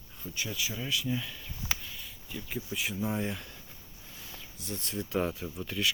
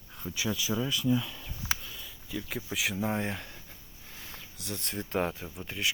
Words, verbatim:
Хоча черешня тільки починає зацвітати, бо трішки